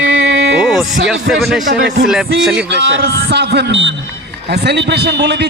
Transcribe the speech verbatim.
ও C আর seven এর celebration celebration বলে